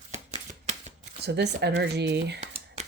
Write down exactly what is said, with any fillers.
So this energy